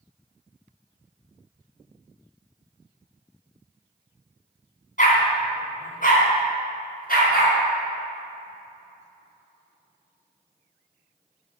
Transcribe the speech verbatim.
(no speech)